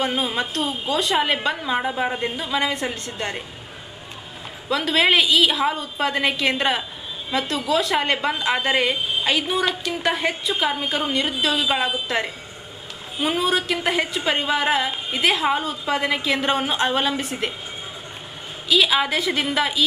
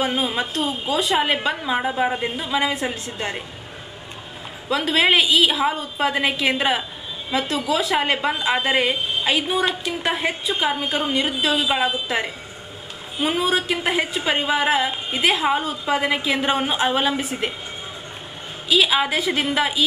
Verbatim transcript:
ಮತ್ತು ಗೋಶಾಲೆ ಬಂದ್ ಮಾಡಬಾರದೆಂದು ಮನವಿ ಸಲ್ಲಿಸಿದ್ದಾರೆ. ಒಂದು ವೇಳೆ ಈ ಹಾಲು ಉತ್ಪಾದನೆ ಕೇಂದ್ರ ಮತ್ತು ಗೋಶಾಲೆ ಬಂದ್ ಆದರೆ ಐದುನೂರಕ್ಕಿಂತ ಹೆಚ್ಚು ಕಾರ್ಮಿಕರು ನಿರುದ್ಯೋಗಿಗಳಾಗುತ್ತಾರೆ. ಮುನ್ನೂರಕ್ಕಿಂತ ಹೆಚ್ಚು ಪರಿವಾರ ಇದೇ ಹಾಲು ಉತ್ಪಾದನೆ ಕೇಂದ್ರವನ್ನು ಅವಲಂಬಿಸಿದೆ. ಈ ಆದೇಶದಿಂದ ಈ